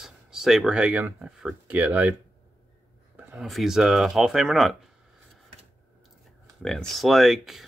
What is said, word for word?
Saberhagen. I forget. I, I don't know if he's a Hall of Fame or not. Van Slyke.